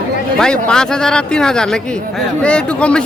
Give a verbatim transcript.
ভাই পাঁচ হাজার আর তিন হাজার নাকি একটু কম বেশি